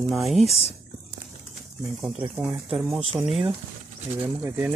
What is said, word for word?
maíz. Me encontré con este hermoso nido y vemos que tiene